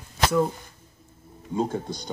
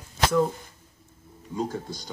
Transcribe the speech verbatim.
So look at the stars.